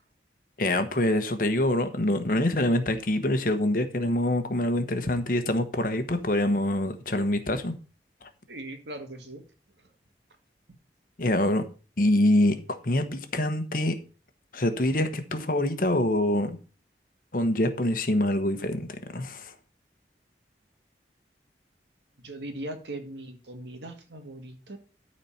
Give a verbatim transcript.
Ya, pues eso te digo, ¿no? No, no necesariamente aquí, pero si algún día queremos comer algo interesante y estamos por ahí, pues podríamos echarle un vistazo. Y claro que sí. Ya, bueno. Y comida picante, o sea, ¿tú dirías que es tu favorita o pondrías por encima algo diferente, ¿no? Yo diría que mi comida favorita.